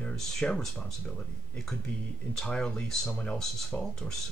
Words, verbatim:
There's shared responsibility. It could be entirely someone else's fault or